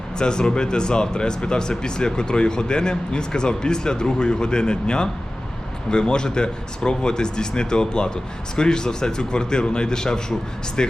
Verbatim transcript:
це зробити завтра. Я спитався, після котрої години. Він сказав, після другої години дня ви можете спробувати здійснити оплату. Скоріш за все, цю квартиру найдешевшу з тих,